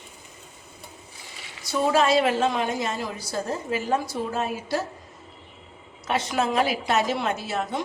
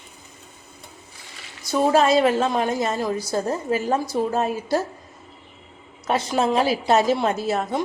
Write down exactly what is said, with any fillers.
ചൂടായ വെള്ളമാണ് ഞാൻ ഒഴിച്ചത്. വെള്ളം ചൂടായിട്ട് കഷ്ണങ്ങൾ ഇട്ടാലും മതിയാകും.